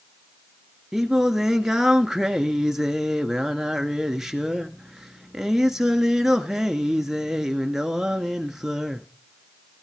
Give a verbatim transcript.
People think I'm crazy, but I'm not really sure. And it's a little hazy, even though I'm in the floor.